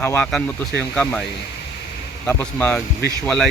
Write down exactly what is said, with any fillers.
hawakan mo to sa iyong kamay, tapos mag-visualize